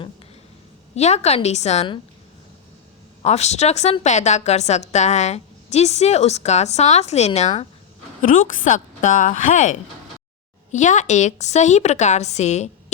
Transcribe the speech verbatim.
यह condition obstruction पैदा कर सकता है जिससे उसका सांस लेना रुक सकता है। यह एक सही प्रकार से